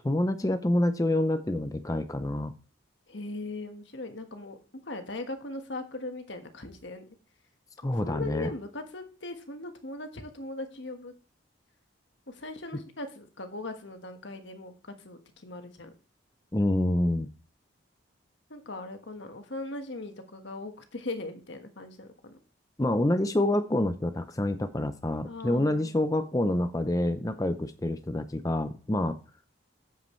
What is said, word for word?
友達が友達を呼んだっていうのがでかいかな。へえ、面白い。なんかもう、もはや大学のサークルみたいな感じだよね。そうそんなにでもだね。部活ってそんな友達が友達呼ぶ。もう最初のしがつかごがつの段階でもう部活動って決まるじゃん。うーん。なんかあれかな、幼馴染とかが多くてみたいな感じなのかな。まあ同じ小学校の人はたくさんいたからさ、で、同じあ小学校の中で仲良くしてる人たちが、まあ